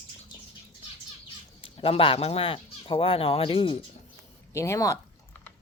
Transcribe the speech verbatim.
ลำบากมากๆเพราะว่าน้องอะดื้อกินให้หมด